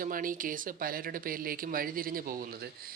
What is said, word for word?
ാണ് ഈ കേസ് പലരുടെ പേരിലേക്കും വഴിതിരിഞ്ഞു പോകുന്നത്.